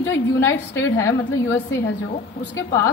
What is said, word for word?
जो United state है मतलब यूएसए है जो, उसके पास